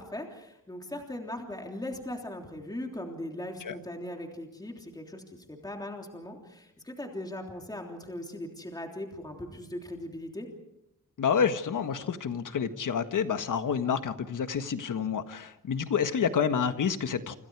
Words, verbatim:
parfait. Donc certaines marques, bah, elles laissent place à l'imprévu, comme des lives Ok. spontanés avec l'équipe. C'est quelque chose qui se fait pas mal en ce moment. Est-ce que tu as déjà pensé à montrer aussi des petits ratés pour un peu plus de crédibilité? Bah ouais, justement, moi je trouve que montrer les petits ratés, bah, ça rend une marque un peu plus accessible selon moi. Mais du coup, est-ce qu'il y a quand même un risque que cette